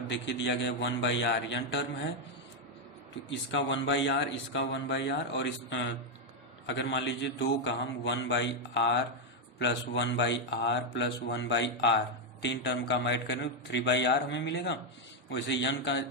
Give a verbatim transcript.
देखिए दिया गया one by R N term है, तो इसका वन बाई आर, इसका वन बाई आर, और इस अगर मान लीजिए दो का हम one by are plus one by are plus one by are तीन टर्म का हम ऐड करें तो थ्री बाई आर हमें मिलेगा। वैसे यन का